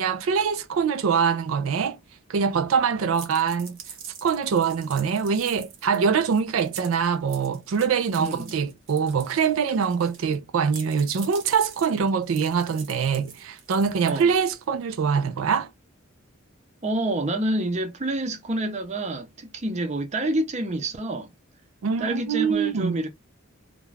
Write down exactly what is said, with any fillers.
그냥 플레인 스콘을 좋아하는 거네. 그냥 버터만 들어간 스콘을 좋아하는 거네. 왜냐, 다 여러 종류가 있잖아. 뭐, 블루베리 넣은 것도 있고, 뭐, 크랜베리 넣은 것도 있고, 아니면 요즘 홍차 스콘 이런 것도 유행하던데, 너는 그냥 어, 플레인 스콘을 좋아하는 거야? 어, 나는 이제 플레인스콘에다가 특히 이제 거기 딸기잼이 있어. 딸기잼을 좀 음, 이렇게